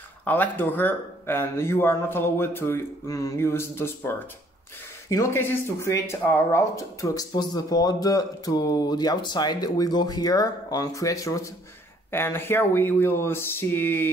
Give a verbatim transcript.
I like Docker, and you are not allowed to um, use the port. In all cases, to create a route to expose the pod to the outside, we go here on create route, and here we will see